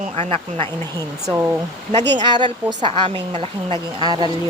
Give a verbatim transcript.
anak na inahin. So, naging aral po sa aming, malaking naging aral